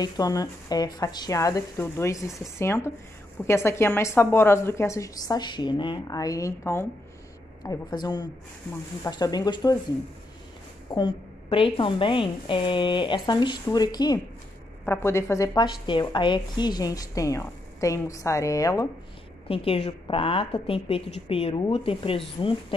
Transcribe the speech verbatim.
azeitona é, fatiada, que deu dois reais e sessenta centavos, porque essa aqui é mais saborosa do que essa de sachê, né? Aí, então, aí eu vou fazer um, um pastel bem gostosinho. Comprei também é, essa mistura aqui para poder fazer pastel. Aí aqui, gente, tem, ó, tem mussarela, tem queijo prata, tem peito de peru, tem presunto, tem